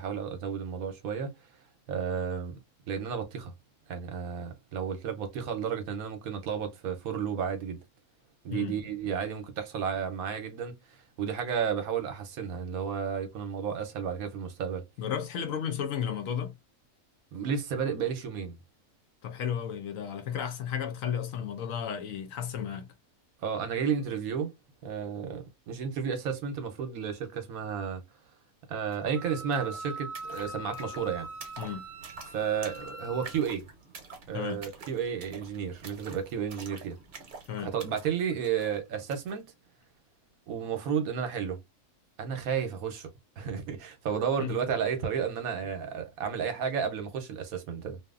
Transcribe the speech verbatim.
احاول ازود الموضوع شويه. آه، لان انا بطيخه يعني. آه، لو قلت لك بطيخه لدرجه ان انا ممكن اتلخبط في فور لوب عادي جدا. دي دي امم. دي عادي ممكن تحصل ع- معايا جدا. ودي حاجه بحاول احسنها، اللي هو يكون الموضوع اسهل بعد كده في المستقبل. جربت تحل بروبلم سولفنج للموضوع ده؟ لسه بادئ بقاليش يومين. طب حلو قوي ده، على فكره احسن حاجه بتخلي اصلا الموضوع ده يتحسن معاك. اه انا جاي لي انترفيو. آه مش انترفيو، اسسمنت المفروض لشركه اسمها آه ايا كان اسمها، بس شركه آه، سماعات مشهوره يعني. امم. فهو كيو اي، تمام. كيو اي انجينير، ان انت تبقى كيو اي انجينير فيها. تمام. بعت لي اسسمنت ومفروض ان انا احله. انا خايف اخشه. فبدور دلوقتي على اي طريقه ان انا آه، اعمل اي حاجه قبل ما اخش الاسسمنت ده.